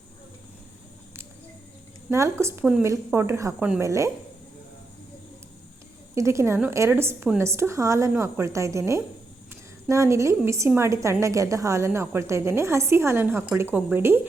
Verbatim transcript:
ನಾಲ್ಕು spoon milk powder ಹಾಕೊಂಡ್ಮೇಲೆ ಇದಕ್ಕೆ ನಾನು ಎರಡು ಸ್ಪೂನ್ನಷ್ಟು ಹಾಲನ್ನು ಹಾಕ್ಕೊಳ್ತಾ ಇದ್ದೇನೆ. ನಾನಿಲ್ಲಿ ಬಿಸಿ ಮಾಡಿ ತಣ್ಣಗೆ ಆದ ಹಾಲನ್ನು ಹಾಕ್ಕೊಳ್ತಾ ಇದ್ದೇನೆ. ಹಸಿ ಹಾಲನ್ನು ಹಾಕ್ಕೊಳ್ಳಿಕ್ಕೆ ಹೋಗಬೇಡಿ,